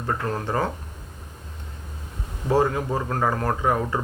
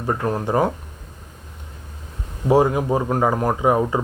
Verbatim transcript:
Bedroom வந்துடும். போருங்க போருக்கு உண்டான மோட்ரு அவுட்ரு